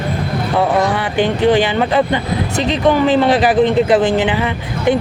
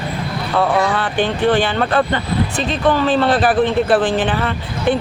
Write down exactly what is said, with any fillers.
Oo ha, thank you. Yan, mag-out na. Sige, kung may mga gagawin ka, gawin nyo na ha. Thank